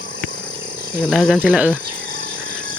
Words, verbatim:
Nagadagan sila. Uh.